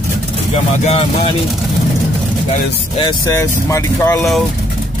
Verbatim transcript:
We got my guy Monty. Got his S S Monte Carlo.